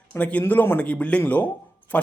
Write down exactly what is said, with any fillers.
మనకి ఇందులో మనకి బిల్డింగ్లో